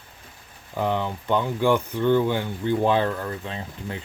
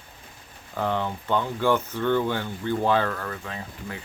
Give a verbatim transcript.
Um, but I'm going to go through and rewire everything to make